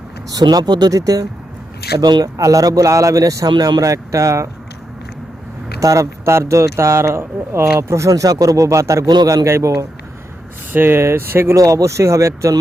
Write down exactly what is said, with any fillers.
সুন্নাহ পদ্ধতিতে এবং আল্লাহ রাব্বুল আলামিনের সামনে আমরা একটা তার তার তার প্রশংসা করব বা তার গুণগান গাইব, সে সেগুলো অবশ্যই হবে একজন